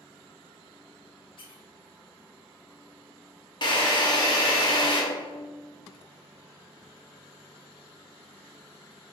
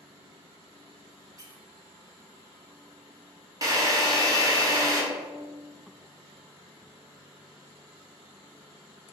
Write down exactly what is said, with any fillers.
(no speech)